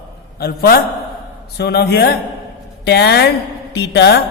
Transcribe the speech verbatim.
alpha. So now here tan theta